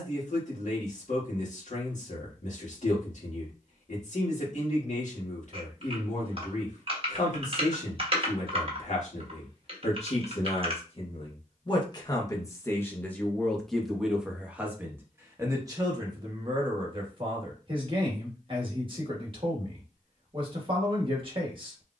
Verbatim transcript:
The afflicted lady spoke in this strain, sir, Mister Steele continued, it seemed as if indignation moved her, even more than grief. Compensation, she went on passionately, her cheeks and eyes kindling. What compensation does your world give the widow for her husband, and the children for the murderer of their father? His game, as he'd secretly told me, was to follow and give chase.